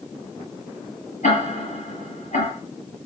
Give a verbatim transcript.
(no speech)